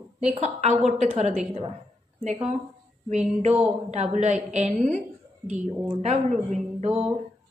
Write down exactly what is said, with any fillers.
देख आउ गोटे थर देखीद देख window W I N D O W window